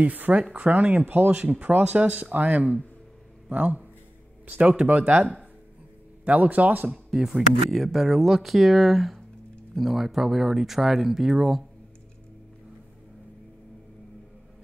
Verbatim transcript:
The fret crowning and polishing process, I am, well, stoked about that. That looks awesome. See if we can get you a better look here, even though I probably already tried in B-roll.